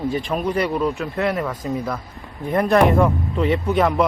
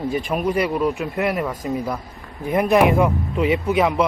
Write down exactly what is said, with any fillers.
이제 전구색으로 좀 표현해 봤습니다. 이제 현장에서 또 예쁘게 한번